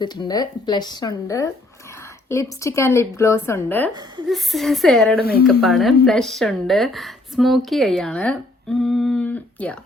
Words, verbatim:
ിട്ടുണ്ട് blush ഉണ്ട്, lipstick and lip gloss ഉണ്ട്. ഇത് സേറയുടെ മേക്കപ്പാണ്. ബ്ലഷ് ഉണ്ട്, സ്മോക്കി ഐ ആണ്. യാ